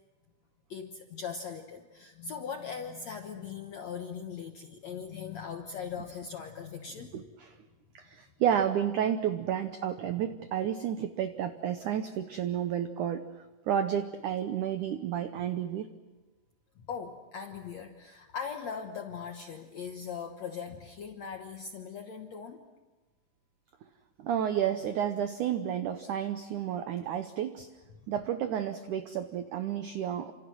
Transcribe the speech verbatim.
It's just a little. So, what else have you been uh, reading lately? Anything outside of historical fiction? Yeah, I've been trying to branch out a bit. I recently picked up a science fiction novel called Project Hail Mary by Andy Weir. Oh, Andy Weir. I love The Martian. Is uh, Project Hail Mary similar in tone? Uh, yes, it has the same blend of science, humor, and high stakes. The protagonist wakes up with amnesia